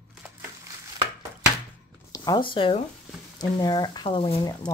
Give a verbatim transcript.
Also, in their Halloween